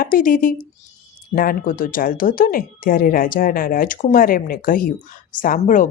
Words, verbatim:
આપી દીધી. નાનકો તો ચાલતો હતો ને ત્યારે રાજાના રાજકુમારે એમને કહ્યું, સાંભળો